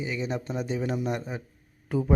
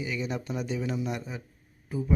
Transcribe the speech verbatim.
again apna deven amna two